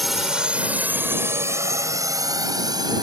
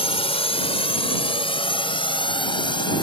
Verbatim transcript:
(no speech)